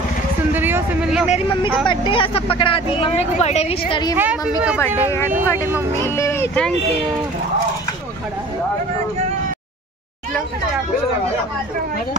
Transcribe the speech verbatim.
सुंदरियों से मिल लो। मेरी मम्मी का बर्थडे है, सब पकड़ा दिए। मम्मी को बर्थडे विश करिए, मेरी मम्मी का बर्थडे है। Happy birthday mummy. Thank you.